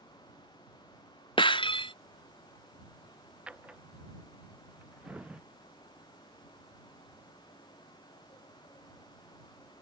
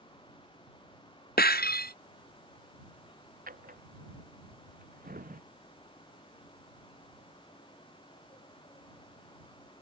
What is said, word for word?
(no speech)